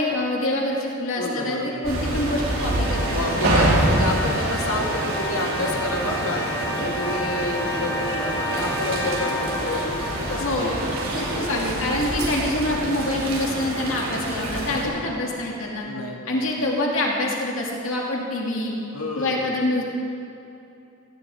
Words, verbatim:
अ, देवाघरची फुलं असतात आणि ते कोणती पण गोष्ट कॉपी करतात. म्हणजे आपण त्यांना सांगतो की तुम्ही अभ्यास करा बरं का आणि तुम्ही हो, नक्कीच सांगेन. कारण की त्यांच्यासमोर आपण मोबाईल घेऊन बसलो आणि त्यांना अभ्यास लावला, तर अजिबात अभ्यास नाही करणार. नाही. आणि जे तेव्हा ते अभ्यास करत असतात, तेव्हा आपण टीव्ही किंवा हं. एखादा न्यूज